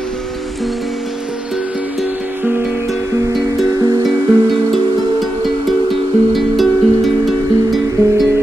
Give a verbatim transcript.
(no speech)